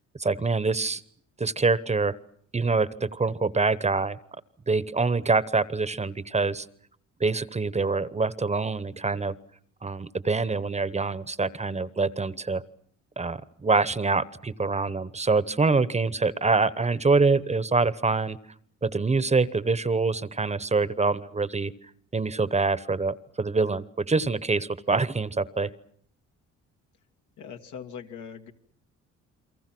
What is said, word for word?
It's like, man, this this character, even though they're the quote unquote bad guy, uh, they only got to that position because basically they were left alone and kind of um, abandoned when they were young. So that kind of led them to uh, lashing out to people around them. So it's one of those games that I, I enjoyed it. It was a lot of fun, but the music, the visuals, and kind of story development really made me feel bad for the for the villain, which isn't the case with a lot of games I play. Yeah, that sounds like a good